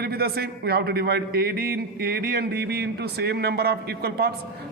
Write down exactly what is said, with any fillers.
will be the same. We have to divide A D in A D and D B into same number of equal parts.